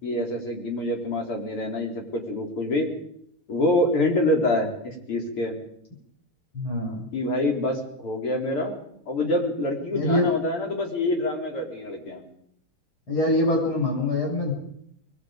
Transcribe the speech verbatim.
कि ऐसे ऐसे कि मुझे तुम्हारे साथ नहीं रहना, ये सब कुछ कुछ भी वो हिंट देता है इस चीज के हाँ कि भाई बस हो गया मेरा। और वो जब लड़की को जाना होता है ना तो बस यही ड्रामे करती हैं लड़कियां। यार ये बात तो मैं मानूंगा यार, मैं